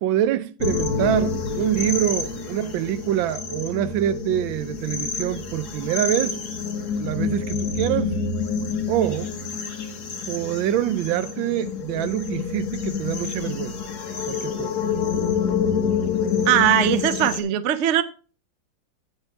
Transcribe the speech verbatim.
poder experimentar un libro, una película o una serie de, de televisión por primera vez, las veces que tú quieras, o poder olvidarte de, de algo que hiciste que te da mucha vergüenza. Cualquier cosa. Ay, eso es fácil. Yo prefiero